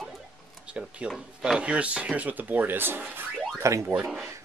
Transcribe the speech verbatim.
Just gotta peel it. But here's here's what the board is, the cutting board.